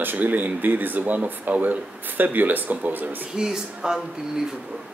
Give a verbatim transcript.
Nashvili indeed is one of our fabulous composers. He's unbelievable.